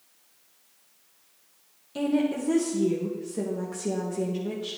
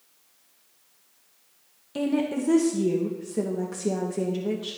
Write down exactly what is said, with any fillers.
And is this you? Said Alexey Alexandrovitch.